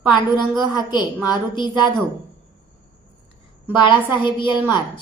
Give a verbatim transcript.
Pandurang Hake, Maruti Jadhav, Balasaheb Yelmar,